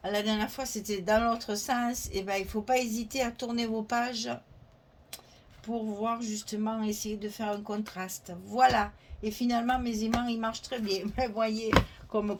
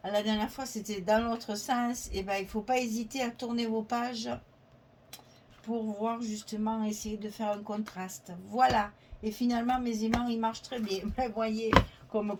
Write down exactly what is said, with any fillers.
La dernière fois, c'était dans l'autre sens. Et ben, il ne faut pas hésiter à tourner vos pages pour voir justement, essayer de faire un contraste. Voilà. Et finalement, mes aimants, ils marchent très bien. Vous voyez, comme